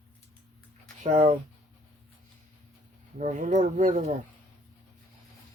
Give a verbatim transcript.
So there's a little bit of a